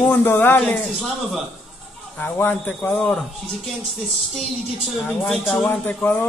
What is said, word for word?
Mundo, dale. Aguante Ecuador. Aguanta, aguanta Ecuador.